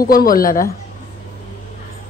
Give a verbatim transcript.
तू कौन बोलना था?